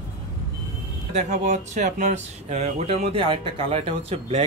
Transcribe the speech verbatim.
দেখাবো হচ্ছে আপনার ওটার মধ্যে আরেকটা কালার, এটা হচ্ছে ব্ল্যাক